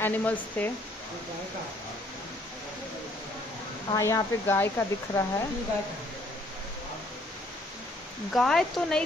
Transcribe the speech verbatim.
Animals थे। हाँ यहाँ पे गाय का दिख रहा है। गाय तो नहीं